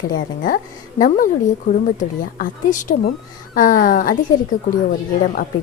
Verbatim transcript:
கிடையாதுங்க. நம்மளுடைய குடும்பத்துடைய அதிர்ஷ்டமும் அதிகரிக்கக்கூடிய ஒரு இடம் அப்படி